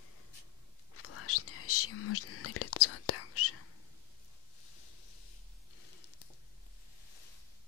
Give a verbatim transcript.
Увлажняющие можно на лицо также.